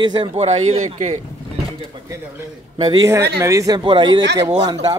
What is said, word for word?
Dicen por ahí de que me dicen, me dicen por ahí de que vos andás